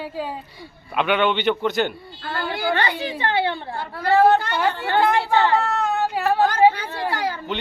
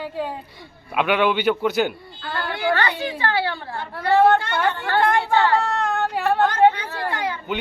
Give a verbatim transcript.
আপনারা অভিযোগ করছেন?